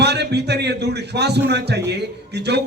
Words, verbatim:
हमारे भीतर ये दृढ़ विश्वास होना चाहिए कि जो